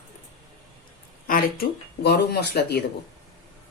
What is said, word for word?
আর একটু গরম মশলা দিয়ে দেবো।